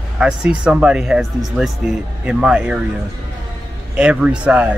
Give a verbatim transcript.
I see somebody has these listed in my area every size.